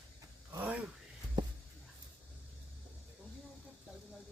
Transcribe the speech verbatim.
아유.